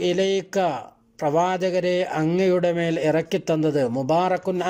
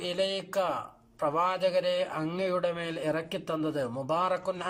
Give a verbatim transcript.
ഇലൈക പ്രവാചകരെ അങ്ങയുടെ മേൽ ഇറക്കിത്തന്നത് മുബാറക്കുൻ